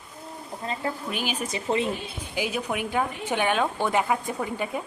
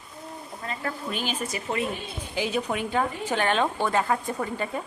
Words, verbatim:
ওখানে একটা ফড়িং এসেছে, ফড়িং, এই যে ফড়িংটা চলে গেল, ও দেখাচ্ছে ফড়িংটাকে।